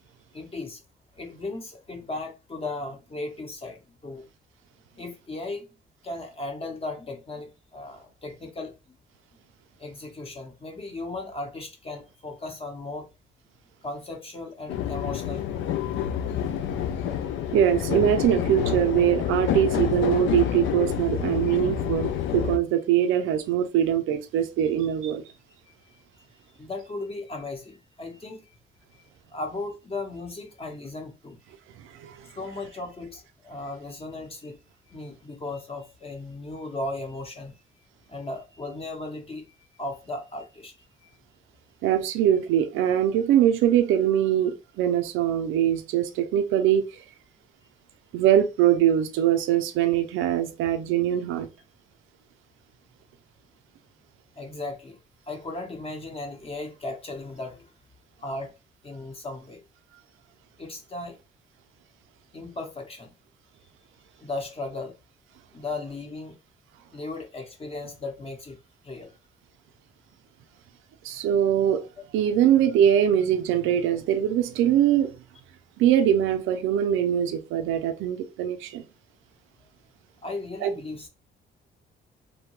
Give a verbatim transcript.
It is. It brings it back to the creative side too. If A I can handle the technical uh, technical execution, maybe human artist can focus on more conceptual and emotional. Yes, imagine a future where art is even more deeply personal and meaningful because the creator has more freedom to express their inner world. That would be amazing. I think about the music I listen to. So much of it uh, resonates with me because of a new raw emotion and uh, vulnerability of the artist. Absolutely, and you can usually tell me when a song is just technically well produced versus when it has that genuine heart. Exactly. I couldn't imagine an A I capturing that art in some way. It's the imperfection, the struggle, the living lived experience that makes it real. So, even with A I music generators, there will be still be a demand for human made music for that authentic connection. I really believe